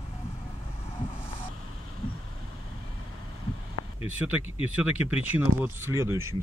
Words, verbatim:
И все-таки, и все-таки причина вот в следующем.